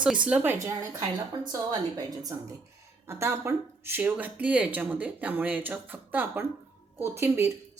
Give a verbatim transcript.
दिसलं पाहिजे आणि खायला पण चव आली पाहिजे चांगली. आता आपण शेव घातली आहे याच्यामध्ये, त्यामुळे याच्यात फक्त आपण कोथिंबीर